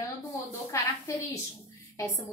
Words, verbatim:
dando um odor característico. Essa